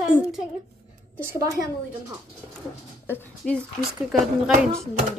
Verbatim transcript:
ting. Det skal bare hernede i den her. Vi, vi skal gøre den ren sådan der.